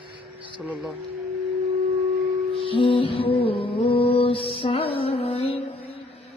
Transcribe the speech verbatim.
sallallahu. He who signs